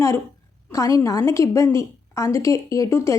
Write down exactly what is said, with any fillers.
కానీ నాన్నకి ఇబ్బంది, అందుకే ఎటు తెలి